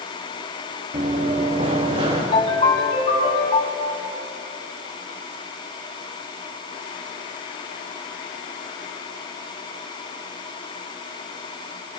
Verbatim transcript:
(no speech)